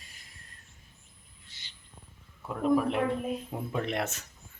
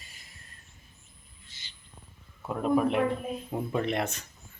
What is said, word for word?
कोरडं पडलंय, ऊन पडलंय आज.